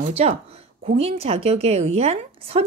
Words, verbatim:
나오죠. 공인 자격에 의한 선임